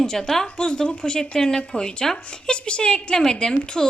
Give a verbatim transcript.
da buzdolabı poşetlerine koyacağım. Hiçbir şey eklemedim. Tuz,